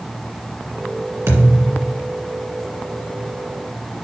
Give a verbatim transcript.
(no speech)